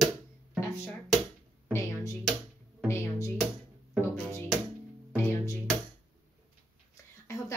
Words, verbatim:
F sharp, A on G, A on G, open G, A on G.